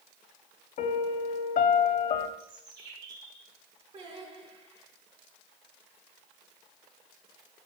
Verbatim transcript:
(no speech)